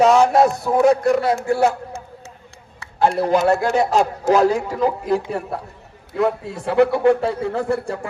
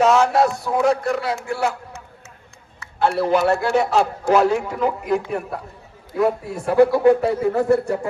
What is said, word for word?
ತಾನ ಸೂರಕರ್ನ ಅಂದಿಲ್ಲ, ಅಲ್ಲಿ ಒಳಗಡೆ ಆ ಕ್ವಾಲಿಟಿನೂ ಐತಿ ಅಂತ ಇವತ್ತು ಈ ಸಭೆಗೂ ಗೊತ್ತಾಯ್ತು. ಇನ್ನೊಂದ್ಸರಿ ಚಪ್ಪ